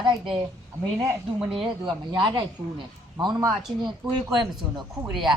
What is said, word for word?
လိုက်တယ်အမေနဲ့အတူမနေတဲ့သူကမရတိုက်ဖူးနဲ့မောင်နှမအချင်းချင်းတွေးခွဲမစုံတော့ခုကလေးက